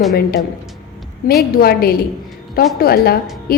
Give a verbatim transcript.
momentum. Make dua daily. Talk to Allah